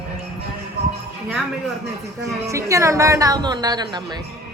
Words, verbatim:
Chicken ഉണ്ടാകണ്ടാവുന്ന ഉണ്ടാകണ്ട അമ്മേ.